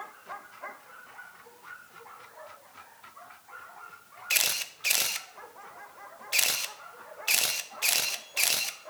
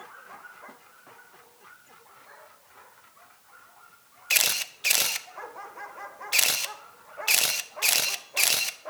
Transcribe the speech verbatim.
(no speech)